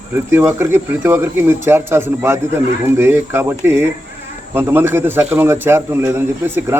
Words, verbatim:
ప్రతి ఒక్కరికి ప్రతి ఒక్కరికి మీరు చేర్చాల్సిన బాధ్యత మీకు ఉంది. కాబట్టి కొంతమందికి అయితే సక్రమంగా చేరటం లేదని చెప్పేసి గ్రామ